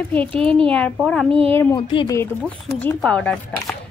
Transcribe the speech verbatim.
ফেটিয়ে নেওয়ার পর আমি এর মধ্যে দিয়ে দেবো সুজির পাউডারটা।